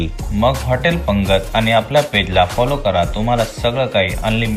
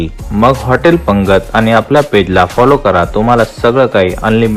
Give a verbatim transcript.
मग हॉटेल पंगत आणि आपल्या पेजला फॉलो करा. तुम्हाला सगळं काही अनलिमिटेड